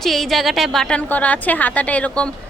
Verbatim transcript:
এই জায়গাটায় বাটন করা আছে, হাতাটা এরকম